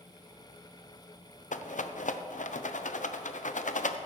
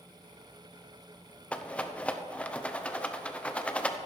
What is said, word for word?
(no speech)